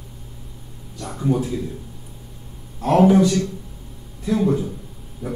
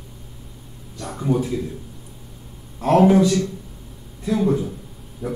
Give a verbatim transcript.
자, 그럼 어떻게 돼요? 아홉 명씩 태운 거죠.